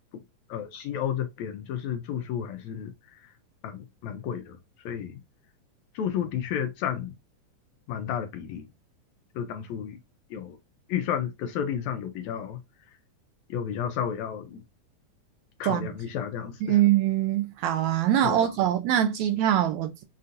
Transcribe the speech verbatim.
呃西欧这边就是住宿还是蛮蛮贵的，所以住宿的确占蛮大的比例，就是当初有预算的设定上有比较有比较稍微要考量一下这样子。嗯，好啊，那欧洲那机票我